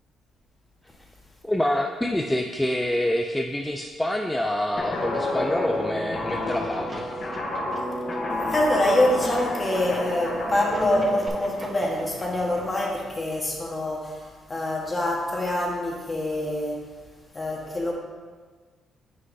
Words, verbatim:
Oh, ma quindi te che, che vivi in Spagna con lo spagnolo come, come te la cavi? Allora, io diciamo che eh, parlo molto molto bene lo spagnolo ormai perché sono eh, già tre anni che, eh, che lo